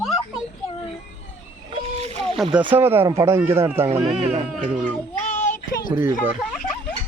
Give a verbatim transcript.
தசாவதாரம் படம் இங்கே தான் எடுத்தாங்களா? புரியுது பாரு.